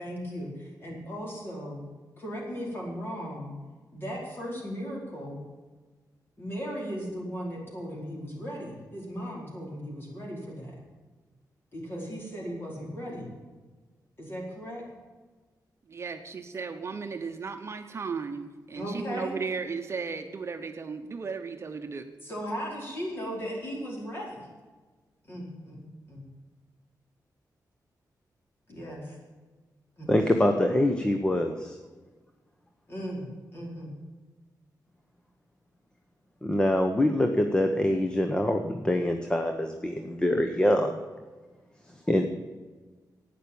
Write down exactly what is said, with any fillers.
Thank you. And also, correct me if I'm wrong, that first miracle, Mary is the one that told him he was ready. His mom told him he was ready for that because he said he wasn't ready. Is that correct? Yeah, she said, "Woman, it is not my time." And okay. She went over there and said, do whatever they tell him, do whatever he tells her to do. So how does she know that he was ready? Mm-hmm. Yes. Think about the age he was. Mm-hmm. Now, we look at that age in our day and time as being very young. And